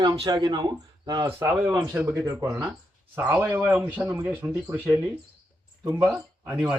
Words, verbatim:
ಅಂಶ ಆಗಿ ನಾವು ಸಾವಯವ ಅಂಶದ ಬಗ್ಗೆ ತಿಳ್ಕೊಳ್ಳೋಣ. ಸಾವಯವ ಅಂಶ ನಮಗೆ ಶುಂಠಿ ಕೃಷಿಯಲ್ಲಿ ತುಂಬ ಅನಿವಾರ್ಯ.